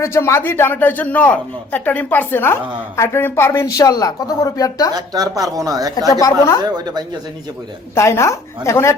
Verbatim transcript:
হচ্ছে মাদি, ডানাটা হচ্ছে নর। একটা ডিম পারছে না, একটা ডিম পারবে ইনশাআল্লাহ। কত বড় পেয়ারটা? একটা আর পারবো না, একটা পারবো না, ওইটা ভাঙি গেছে নিচে পড়ে, তাই না? এখন